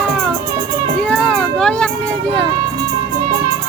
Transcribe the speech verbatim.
Dia goyang nih dia.